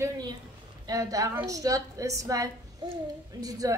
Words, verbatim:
irgendwie äh, daran stört, ist, weil diese